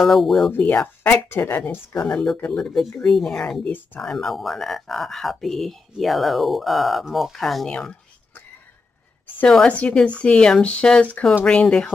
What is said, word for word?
will be affected, and it's gonna look a little bit greener, and this time I want a, a happy yellow uh, mocha neon. So as you can see, I'm just covering the